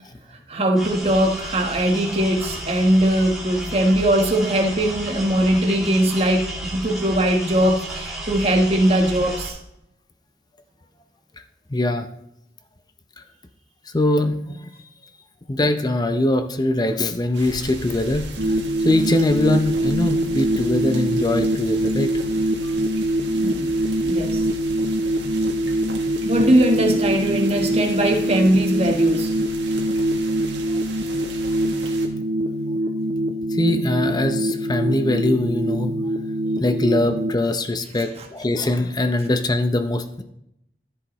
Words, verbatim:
how to talk, how etiquettes, and uh, family also help in monetary gains like to provide jobs, to help in the jobs. Yeah. So, like uh, you're absolutely right. When we stay together, so each and everyone, you know, be together, enjoy together, right? Yes. What do you understand? You understand by family's values? See, uh, as family value, you know, like love, trust, respect, patience, and understanding the most